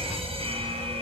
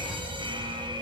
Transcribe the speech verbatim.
(no speech)